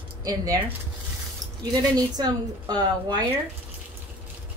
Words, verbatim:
in there. You're gonna need some uh, wire